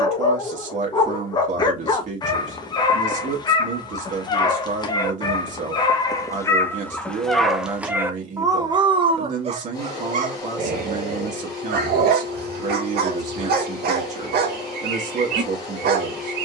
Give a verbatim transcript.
Twice the slight frown clouded his features, and his lips moved as though he was striving within himself, either against real or imaginary evil, and then the same calm, placid manliness of countenance radiated his handsome features, and his lips were composed.